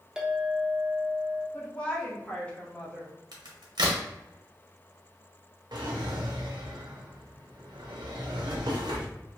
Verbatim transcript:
But why? Inquired her mother.